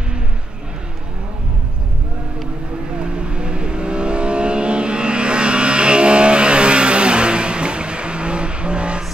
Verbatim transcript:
(no speech)